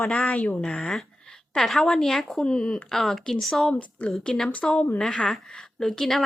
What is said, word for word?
พอได้อยู่นะแต่ถ้าวันนี้คุณเอ่อกินส้มหรือกินน้ำส้มนะคะหรือกินอะไร